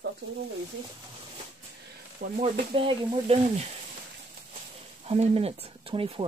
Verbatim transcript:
Felt a little lazy. One more big bag and we're done. How many minutes? twenty-four.